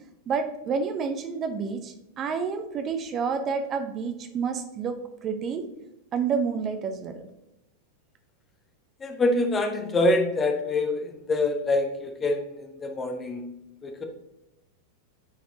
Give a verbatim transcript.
But when you mention the beach, I am pretty sure that a beach must look pretty under moonlight as well. Yeah, but you can't enjoy it that way in the like you can in the morning because